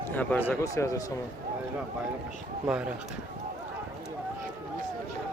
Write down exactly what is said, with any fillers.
Ha, Barzakos yazıyor sana. Bayrak, bayrak. Bayrak.